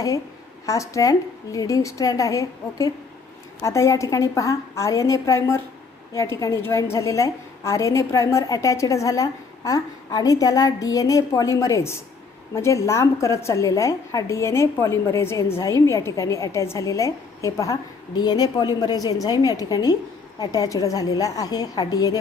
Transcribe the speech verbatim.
आहे, हा strand leading strand आहे. ओके, आता या ठिकाणी पहा आर एन ए प्रायमर या ठिकाणी जॉईंट झालेला आहे. R N A primer attached झाला हां आणि त्याला डी एन ए पॉलिमरेज म्हणजे लांब करत चाललेला आहे. हा D N A polymerase enzyme या ठिकाणी अटॅच झालेला आहे. हे पहा D N A polymerase enzyme या ठिकाणी अटॅचड झालेला आहे. हा डी एन ए